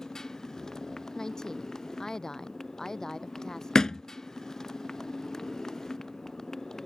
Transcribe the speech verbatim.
nineteen. Iodine. Iodide of potassium.